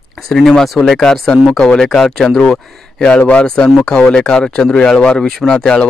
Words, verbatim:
Srinivas Olekar, ಸನ್ಮುಖ Olekar, Chandru Yalwar, ಸನ್ಮುಖ Olekar, Chandru Yalwar, Vishwanath Yalwar.